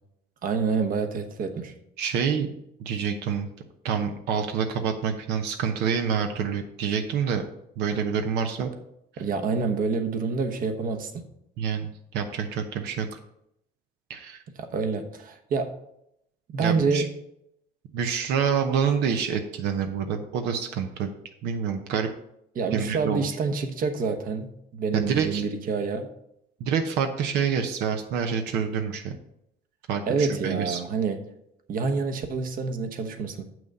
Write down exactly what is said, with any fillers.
Aynen aynen bayağı tehdit etmiş. Şey diyecektim, tam altıda kapatmak falan sıkıntı değil mi her türlü diyecektim de, böyle bir durum varsa Ya aynen böyle bir durumda bir şey yapamazsın. yani yapacak çok da bir şey yok. Ya öyle. Ya Ya Büş- bence Büşra ablanın da işi etkilenir burada. O da sıkıntı. Bilmiyorum, garip ya bir belli Büşra bir olur. işten çıkacak zaten Ya benim bildiğim bir direkt iki aya. direkt farklı şeye geçse aslında her şey çözülürmüş yani. Farklı bir Evet şubeye ya geçsin. hani yan yana çalışsanız ne çalışmasın.